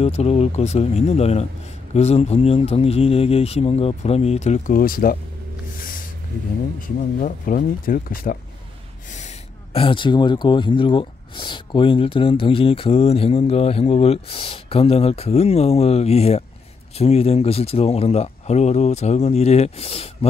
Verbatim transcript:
돌아올 것을 믿는다면 그것은 분명 당신에게 희망과 보람이 될 것이다. 그렇게 하면 희망과 보람이 될 것이다. 지금 어렵고 힘들고 고인들 때는 당신이 큰 행운과 행복을 감당할 큰 마음을 위해 준비된 것일지도 모른다. 하루하루 작은 일에